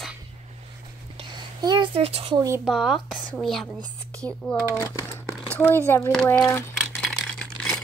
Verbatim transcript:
Here's their toy box. We have these cute little toys everywhere.